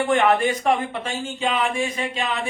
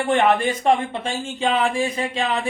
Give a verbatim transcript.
कोई आदेश का अभी पता ही नहीं क्या आदेश है क्या आदेश